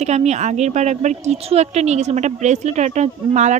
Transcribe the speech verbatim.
থেকে আমি আগের বার একবার কিছু একটা নিয়ে গেছিলাম, একটা ব্রেসলেট আর একটা মালা